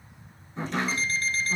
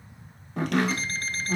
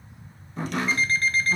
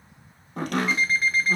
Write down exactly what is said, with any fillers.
(no speech)